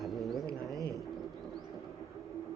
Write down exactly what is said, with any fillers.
เลยไม่เป็นไร